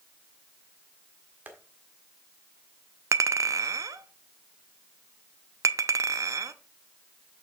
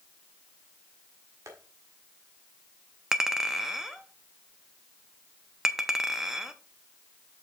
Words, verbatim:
(no speech)